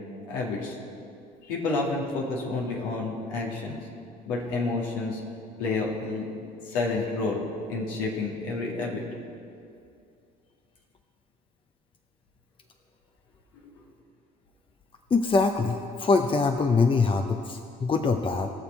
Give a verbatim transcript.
habits. People often focus only on actions, but emotions play a silent role in shaping every habit. Exactly. For example, many habits, good or bad,